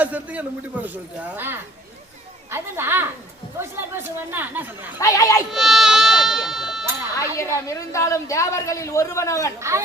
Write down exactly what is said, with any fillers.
பேசுறதுக்கு என்ன முடி பண்ண சொல்றியா? அதுதான் சோஷியலா பேசுவேன்னா என்ன சொல்றேன்? ஆயிரம் இருந்தாலும் தேவர்களில் ஒருவன் அவன்.